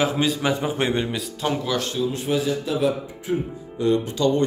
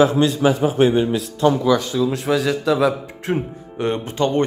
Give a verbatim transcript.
Biz mətbəx mebelimiz tam quraşdırılmış vəziyyətdə və bütün e, bu tavoy